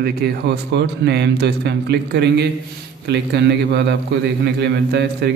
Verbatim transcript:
देखिए hotspot name, तो इस पर हम क्लिक करेंगे। क्लिक करने के बाद आपको देखने के लिए मिलता है इस तरीके